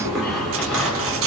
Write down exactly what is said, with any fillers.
(no speech)